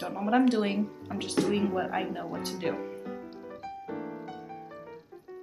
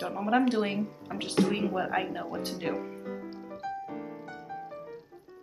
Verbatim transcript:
Don't know what I'm doing. I'm just doing what I know what to do.